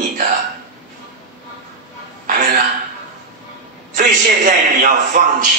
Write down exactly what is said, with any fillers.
你的，明白吗？所以现在你要放弃。